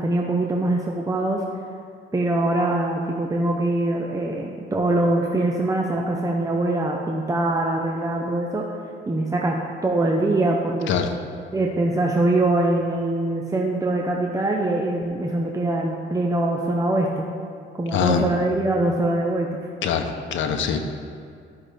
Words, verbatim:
tenía un poquito más desocupados, pero ahora tipo tengo que ir eh, todos los fines de semana a la casa de mi abuela a pintar, a arreglar todo eso, y me sacan todo el día, porque claro. eh, pensá, yo vivo en el centro de Capital y eh, eso me queda en pleno zona oeste, como ah. dos horas de ida, dos horas de vuelta. Claro, claro, sí.